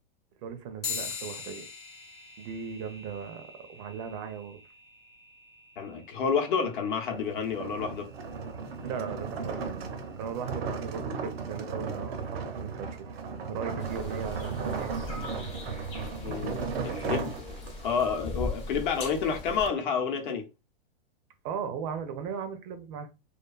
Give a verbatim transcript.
اللي هو لسه منزلها اخر واحده دي دي جامده ومعلقه معايا برضه. كان هو لوحده ولا كان معاه حد بيغني ولا هو لوحده؟ لا لا لا كان هو لوحده بس برضه كان قريب فيه اغنيه اه هو كليب على اغنيه المحكمه ولا اغنيه تانية؟ اه هو عمل اغنيه وعمل كليب معاها.